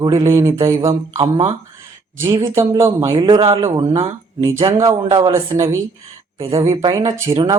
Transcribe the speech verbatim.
గుడిలేని దైవం అమ్మ. జీవితంలో మైలురాళ్ళు ఉన్నా నిజంగా ఉండవలసినవి పెదవి పైన చిరునవ్వు